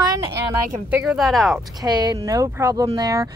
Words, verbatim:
and I can figure that out. Okay, no problem there.